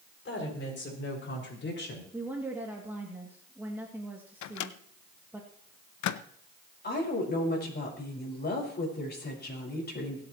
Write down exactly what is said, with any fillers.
That admits of no contradiction. We wondered at our blindness when nothing was to see, but... I don't know much about being in love with her, said Johnny, turning